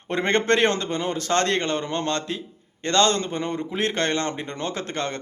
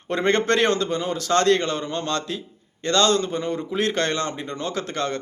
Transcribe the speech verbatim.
ஒரு மிகப்பெரிய வந்து பார்த்தீங்கன்னா ஒரு சாதிய கலவரமா மாத்தி, ஏதாவது வந்து பார்த்தீங்கன்னா ஒரு குளிர் காயலாம் அப்படின்ற நோக்கத்துக்காக